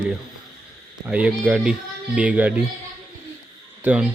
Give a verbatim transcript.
લ્યો આ એક ગાડી, બે ગાડી, ત્રણ